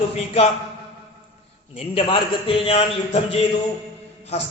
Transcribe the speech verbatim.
നിന്റെ മാർഗത്തിൽ ഞാൻ യുദ്ധം ചെയ്തു.